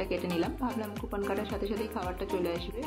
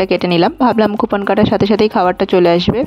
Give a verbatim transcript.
কেটে নিলাম, ভাবলাম কুপন কাটার সাথে সাথেই খাবারটা চলে আসবে।